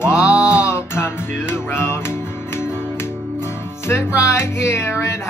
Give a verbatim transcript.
Welcome to the road. Sit right here and